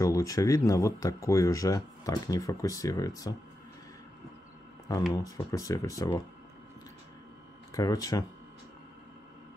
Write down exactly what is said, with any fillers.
лучше видно, вот такой уже, так, не фокусируется. А ну, сфокусируйся, вот. Короче,